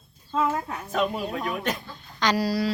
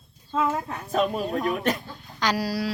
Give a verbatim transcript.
ห้องแล้วค่ะสองหมื่นประยุทธ์อัน